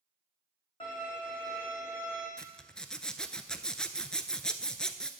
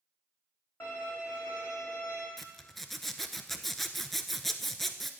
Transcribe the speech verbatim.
(no speech)